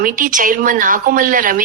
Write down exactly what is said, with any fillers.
committee chairman Akumalla Ramesh